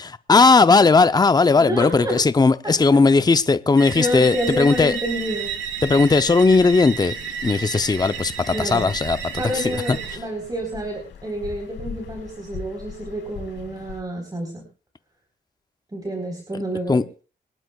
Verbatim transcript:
Ah, vale, vale. Ah, vale, vale. Bueno, pero es que como, es que como me dijiste, como me dijiste, te pregunté, te pregunté, ¿solo un ingrediente? Me dijiste sí, vale, pues patata asada, o sea, patata cocida. Vale, sí, o sea, a ver, el ingrediente principal es ese, luego se sirve con una salsa. ¿Entiendes? Por donde voy. Con,